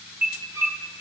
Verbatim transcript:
(no speech)